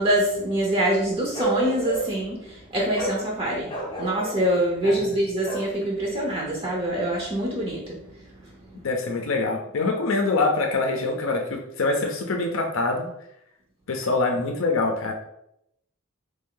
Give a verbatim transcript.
Uma das minhas viagens dos sonhos, assim, é conhecer um safari. Nossa, eu vejo os vídeos assim, eu fico impressionada, sabe? Eu, eu acho muito bonito. Deve ser muito legal. Eu recomendo lá pra aquela região, cara, que você vai ser super bem tratado. O pessoal lá é muito legal, cara.